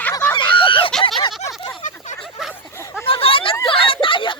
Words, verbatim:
Nakalat ko tayo.